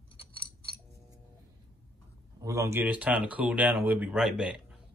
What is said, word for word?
We're gonna give this time to cool down and we'll be right back.